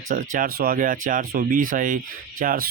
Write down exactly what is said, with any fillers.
चार सौ आ गया, चार सौ बीस है, चार